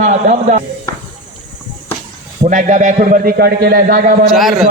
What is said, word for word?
दमदार पुन्हा एकदा बॅकफुट वरती कट केलाय जागा